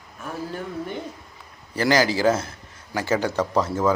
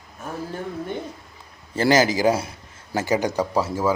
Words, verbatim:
என்ன அடிக்கிறேன்? நான் கேட்ட தப்பா? இங்கே வர